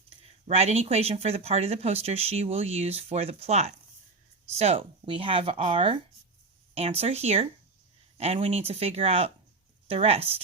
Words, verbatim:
Write an equation for the part of the poster she will use for the plot. So we have our answer here, and we need to figure out the rest.